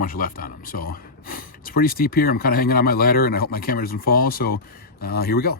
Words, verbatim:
much left on them. So it's pretty steep here. I'm kind of hanging on my ladder, and I hope my camera doesn't fall. So uh, here we go.